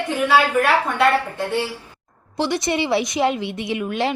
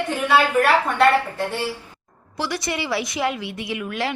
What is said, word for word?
திருநாள் விழா கொண்டாடப்பட்டது. புதுச்சேரி வைசியால் வீதியில் உள்ள